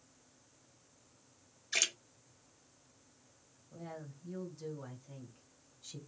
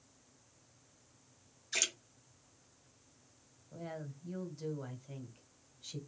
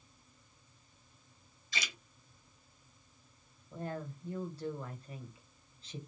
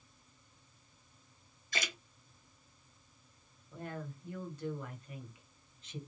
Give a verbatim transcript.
Well, you'll do, I think. She